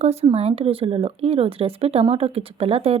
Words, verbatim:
కోసం మా ఇంటి రుచులలో ఈరోజు రెసిపీ టమాటో కెచప్ ఎలా తయారు